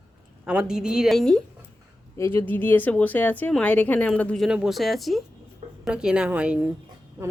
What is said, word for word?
আমার দিদি যায়নি, এই যে দিদি এসে বসে আছে, মায়ের এখানে আমরা দুজনে বসে আছি, কেনা হয়নি।